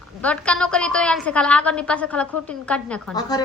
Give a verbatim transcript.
બટકા નો કરી તો હાલશે, ખાલી આગળની પાસે ખાલી ખોટીને કાઢી નાખવાની.